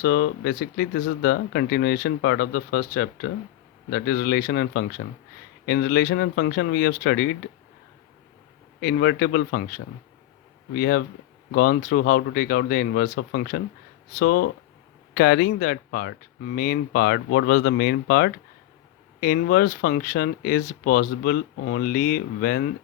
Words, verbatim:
So basically this is the continuation part of the first chapter, that is relation and function. In relation and function we have studied invertible function. We have gone through how to take out the inverse of function. So carrying that part, main part, what was the main part? Inverse function is possible only when